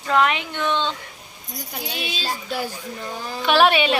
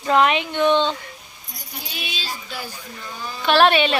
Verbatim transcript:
Drawing colour వేయలేదు.